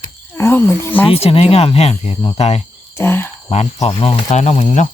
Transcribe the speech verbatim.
เอ้ามื้อนี้มาสิจะได้งามแห้งเถิดน้องตายจ้ะหวานผอมน้องตายน้องมื้อนี้เนาะ